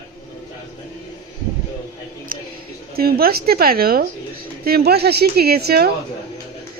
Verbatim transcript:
তুমি বসতে পারো? তুমি বসা শিখে গেছো?